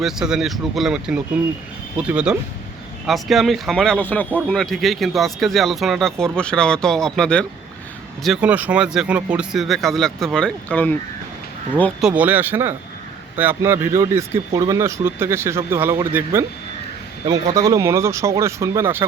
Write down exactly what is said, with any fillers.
শুভেচ্ছা জানিয়ে শুরু করলাম একটি নতুন প্রতিবেদন। আজকে আমি খামারে আলোচনা করব না ঠিকই, কিন্তু আজকে যে আলোচনাটা করব সেটা হয়তো আপনাদের যে কোনো সময় যে কোনো পরিস্থিতিতে কাজে লাগতে পারে, কারণ রোগ তো বলে আসে না। তাই আপনারা ভিডিওটি স্কিপ করবেন না, শুরু থেকে শেষ অবধি ভালো করে দেখবেন এবং কথাগুলো মনোযোগ সহকারে শুনবেন। আশা